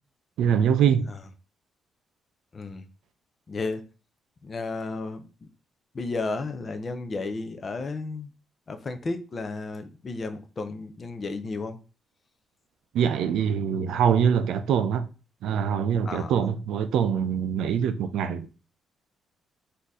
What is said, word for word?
Đi làm giáo viên. Ờ. Ừm, vậy, ờ, bây giờ á là Nhân dạy ở ở Phan Thiết là bây giờ một tuần Nhân dạy nhiều hông? Dạy thì hầu như là cả tuần á, à, hầu như là cả Ờ. tuần, mỗi tuần mình nghỉ được một ngày.